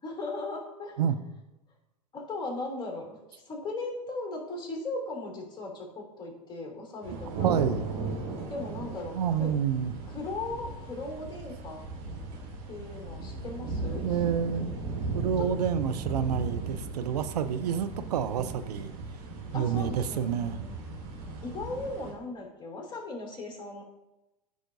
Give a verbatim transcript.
うん。あとは何だろう、昨年度だと静岡も実はちょこっと行って、わさびとか。はい。でもなんだろう、あ、うく、ん。黒、黒おでんかっていうのは知ってます？えー、黒ちょ、おでんは知らないですけど、わさび、伊豆とかはわさびあ、有名でそうですよね。すよね。意外にもなんだっけ、わさびの生産